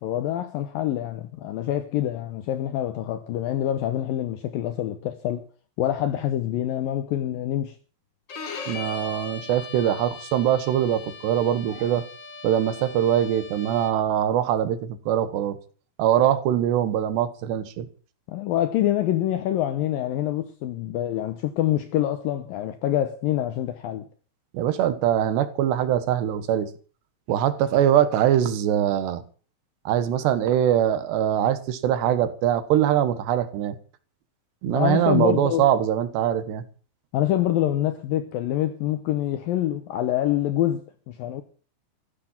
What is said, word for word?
هو ده احسن حل يعني، انا شايف كده يعني. أنا شايف ان احنا بتخطى، بما ان بقى مش عارفين نحل المشاكل اصلا اللي بتحصل ولا حد حاسس بينا، ما ممكن نمشي. ما أنا شايف كده حاجة، خصوصا بقى شغلي بقى في القاهرة برضو وكده. بدل ما اسافر واجي، طب ما انا اروح على بيتي في القاهرة وخلاص، او اروح كل يوم بدل ما اقعد في سكن الشغل. واكيد هناك الدنيا حلوه عن هنا يعني. هنا بص ب... يعني تشوف كم مشكله اصلا يعني محتاجه سنين عشان تتحل. يا باشا انت هناك كل حاجة سهلة وسلسة، وحتى في اي وقت عايز آه، عايز مثلا ايه، آه، عايز تشتري حاجة بتاع، كل حاجة متاحة لك هناك. انما انا هنا شايف الموضوع برضو صعب زي ما انت عارف يعني. انا شايف برضو لو الناس كتير اتكلمت ممكن يحلوا على الاقل جزء، مش هنقول